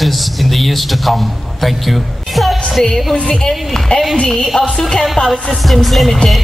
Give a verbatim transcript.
in the years to come. Thank you. Sajdev, who is the M D of Suchem Power Systems Limited.